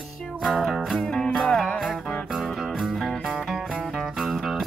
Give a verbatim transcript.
She walking back.